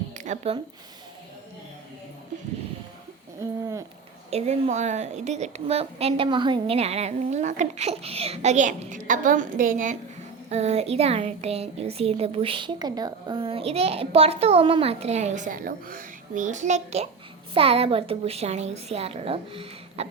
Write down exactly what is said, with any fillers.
അപ്പം ഇത് ഇത് കിട്ടുമ്പോൾ എൻ്റെ മുഖം ഇങ്ങനെയാണ്, നിങ്ങൾ നോക്കണ്ട. ഓക്കെ, അപ്പം ഇതേ ഞാൻ ഇതാണ് കേട്ടോ ഞാൻ യൂസ് ചെയ്ത ബുഷ് കണ്ടോ. ഇത് പുറത്ത് പോകുമ്പോൾ മാത്രമേ യൂസ് ചെയ്യാറുള്ളൂ, വീട്ടിലൊക്കെ സാധാ പോലത്തെ ബുഷാണ് യൂസ് ചെയ്യാറുള്ളൂ.